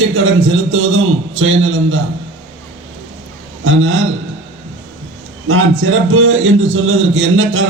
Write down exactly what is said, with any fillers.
கடன் செலுத்துவதும் சுயநலம்தான். ஆனால் நான் சிறப்பு என்று சொல்வதற்கு என்ன காரணம்?